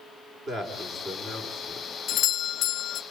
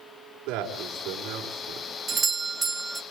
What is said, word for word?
That is the announcement.